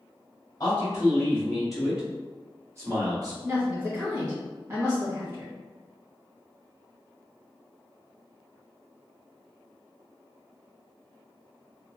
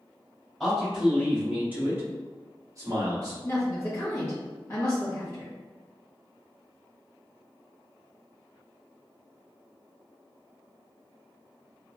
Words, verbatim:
Ought you to leave me to it? Smiles. Nothing of the kind. I must look after.